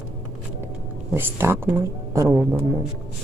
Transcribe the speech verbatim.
Ось так ми робимо.